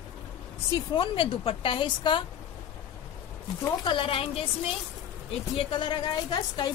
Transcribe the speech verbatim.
Chiffon में दुपट्टा है इसका। दो कलर आएंगे इसमें, एक ये कलर आएगा स्काई